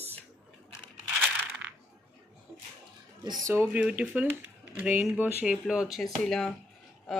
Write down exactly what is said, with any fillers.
so beautiful rainbow షేప్లో వచ్చేసి ఇలా